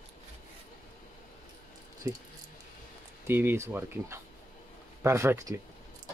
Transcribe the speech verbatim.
See, T V is working perfectly.